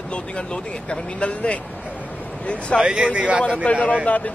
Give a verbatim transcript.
Loading and loading eh. Terminal na eh. Yung sakto yung naman ang turnaround natin.